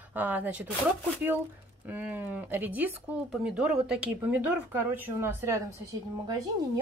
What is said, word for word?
А, значит, укроп купил, редиску, помидоры вот такие. Помидоров, короче, у нас рядом в соседнем магазине нет.